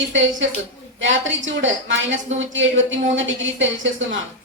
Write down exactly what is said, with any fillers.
സെൽഷ്യസും രാത്രി ചൂട് മൈനസ് നൂറ്റി എഴുപത്തി മൂന്ന് ഡിഗ്രി സെൽഷ്യസുമാണ്.